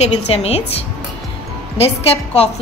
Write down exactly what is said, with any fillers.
table चामच Nescafe coffee